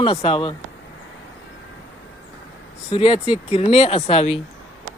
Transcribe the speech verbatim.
नसावं, सूर्याची किरणे असावी,